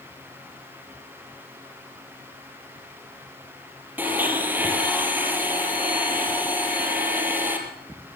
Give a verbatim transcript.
(no speech)